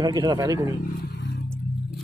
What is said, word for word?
ਕਿਸੇ ਦਾ ਪਹਿਲੇ ਕੋਈ ਨਹੀਂ।